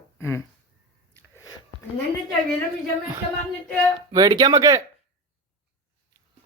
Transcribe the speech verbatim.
മേടിക്കാം നമുക്ക്.